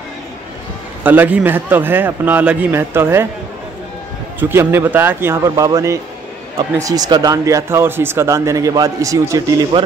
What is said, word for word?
अलग ही महत्व है, अपना अलग ही महत्व है। चूँकि हमने बताया कि यहाँ पर बाबा ने अपने शीश का दान दिया था और शीश का दान देने के बाद इसी ऊंचे टीले पर